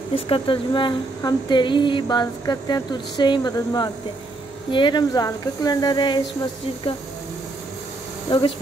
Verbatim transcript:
जिसका तर्जुमा है हम तेरी ही इबादत करते हैं, तुझसे ही मदद मांगते हैं। ये रमज़ान का कैलेंडर है इस मस्जिद का। लोग इस